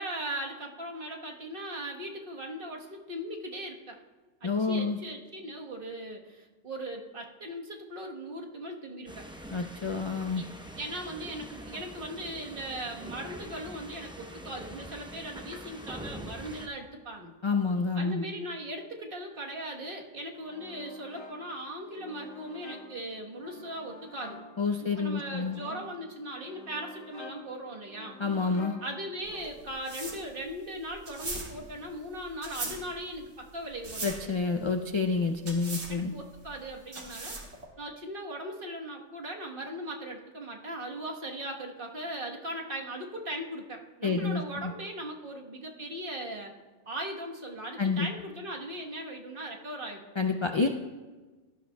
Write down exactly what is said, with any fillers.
அதுக்கப்புறம் மேல பார்த்தீங்கன்னா, வீட்டுக்கு வந்த உடனே தும்மிக்கிட்டே இருப்பேன். ஓ! அச்சு, அச்சு, அச்சுன்னு ஒரு ஒரு பத்து நிமிஷத்துக்குள்ள ஒரு நூறு தும்மல் தும்பிருவேன். அச்சோ! ஆ. எ ஏன்னா வந்து எனக்கு எனக்கு வந்து இந்த மருந்துகளும் வந்து எனக்கு ஒத்துக்காது. இந்த சில பேர் அந்த வீசிங்க்காக மருந்தெல்லாம் எடுத்துப்பாங்க. ஆமாங்க, அந்த ஆமா. மாரி நான் எடுத்துக்கிட்டதும் கிடையாது. எனக்கு வந்து சொல்லப்போனா ஆங்கில மருத்துவமே எனக்கு முழுசா ஒத்துக்காது. ஓ! இப்ப சரிங்க, நம்ம சரிங்க. ஜுரம் வந்துச்சுனாலே இந்த பேராசிட்டமால்லாம் போடுறோம் இல்லையா? ஆமாமா. அதுவே க ரெண்டு ரெண்டு நாள் தொடர்ந்து போட்டேன்னா, மூணாவது நாள் அதனாலேயே எனக்கு பக்க விளைவு வரும். பிரச்சனை. ஓ! சரிங்க, சரிங்க, சரி. எனக்கு ஒத்துக்காது அப்படிங்கிறனால, நான் சின்ன உடம்பு சரியில்லனா கூட நான் மருந்து மாத்திரை எடுத்துக்க மாட்டேன். அதுவா சரியாகறதுக்காக அதுக்கான டைம் அதுக்கும் டைம் குடுப்பேன். நம்மளோட சரிங்க, சரி. உடம்பே நமக்கு ஒரு மிகப்பெரிய ஆயுதம்னு சொல்லலாம். அதுக்கு டைம் கண்டிப்பா. குடுத்தோம்னா, அதுவே என்ன ஆயிடும்னா ரெக்கவர் ஆயிடும். கண்டிப்பா. இ